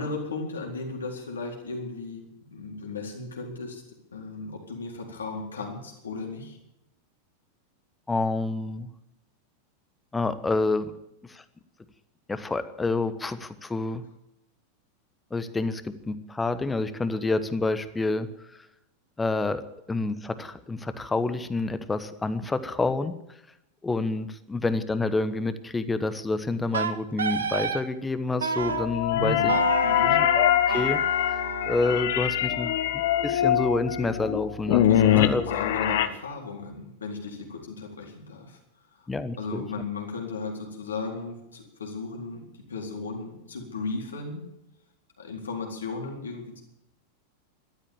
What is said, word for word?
Andere Punkte, an denen du das vielleicht irgendwie, hm, bemessen könntest, ähm, ob du mir vertrauen kannst oder nicht? Ähm, ah, äh, f f ja, voll also, puh, puh, puh. Also, ich denke, es gibt 'n paar Dinge. Also, ich könnte dir ja zum Beispiel, äh, im Vertr im Vertraulichen etwas anvertrauen. Und wenn ich dann halt irgendwie mitkriege, dass du das hinter meinem Rücken weitergegeben hast, so, dann weiß ich, okay, äh, du hast mich 'n bisschen so ins Messer laufen lassen, Was ne? sind denn so deine Erfahrungen, wenn ich dich hier kurz unterbrechen darf? Ja, Also, natürlich, ja. man man könnte halt sozusagen zu versuchen, die Person zu briefen, äh, Informationen irgendwie z